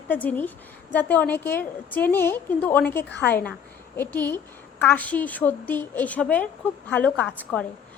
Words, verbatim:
একটা জিনিস যাতে অনেকে চেনে কিন্তু অনেকে খায় না। এটি কাশি সর্দি এইসবের খুব ভালো কাজ করে।